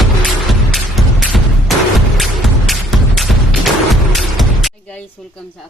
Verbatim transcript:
Guys, welcome sa